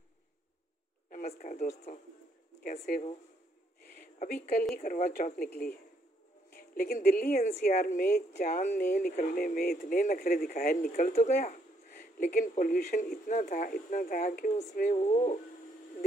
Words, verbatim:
नमस्कार दोस्तों, कैसे हो? अभी कल ही करवा चौथ निकली है, लेकिन दिल्ली एनसीआर में चांद ने निकलने में इतने नखरे दिखाए। निकल तो गया, लेकिन पोल्यूशन इतना था इतना था कि उसमें वो